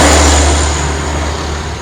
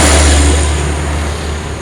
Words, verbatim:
(no speech)